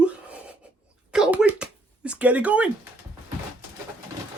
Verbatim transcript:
Can't wait. Let's get it going.